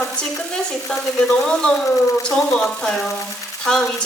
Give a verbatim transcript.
같이 끝낼 수 있다는 게 너무너무 좋은 것 같아요. 다음 이주